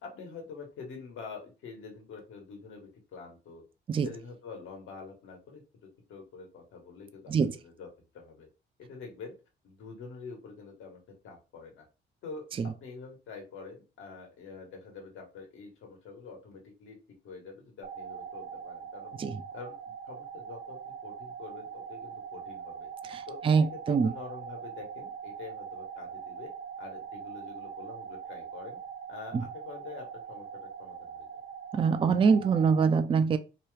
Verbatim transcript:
আপনি হয়তোবা সেদিন বা সে যেদিন করেছিলেন দুই জনে বেশি ক্লান্ত। জি, জি। সেদিন হয়তোবা লম্বা আলাপ না করে ছোট, ছোট করে কথা বললেই কিন্তু জি, আপনার জি। জন্য যথেষ্ট হবে। এতে দেখবেন দুজনেরই উপরে কিন্তু তেমন একটা চাপ পড়ে না। তো জি। আপনি এইভাবে ট্রাই করেন। আ ইয়া দেখা যাবে যে আপনার এই সমস্যাগুলো অটোমেটিক্যালি ঠিক হয়ে যাবে যদি আপনি এভাবে চলতে পারেন। কারণ, জি। কারণ সমস্যা যত আপনি কঠিন করবেন ততই কিন্তু কঠিন হবে। তো সেক্ষেত্রে একদম। একটু নরমভাবে দেখেন, এটাই হয়তোবা কাজে দিবে। আর যেগুলো, যেগুলো বললাম ওগুলো ট্রাই করেন। আ হুম। আশা করা যায় আপনার সমস্যাটার সমাধান হয়ে যাবে। আ অনেক ধন্যবাদ আপনাকে।